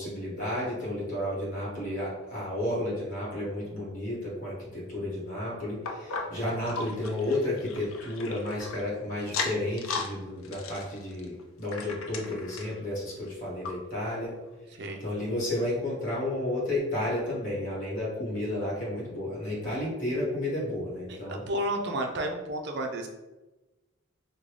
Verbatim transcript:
possibilidade, tem o litoral de Nápoles, a, a orla de Nápoles é muito bonita, com a arquitetura de Nápoles. Já Nápoles tem uma outra arquitetura mais, mais diferente de, da parte de, de onde eu estou, por exemplo, dessas que eu te falei da Itália. Sim. Então ali você vai encontrar uma outra Itália também, além da comida lá que é muito boa. Na Itália inteira a comida é boa, né? Então... Pronto, mano, tá aí um ponto, Vanessa.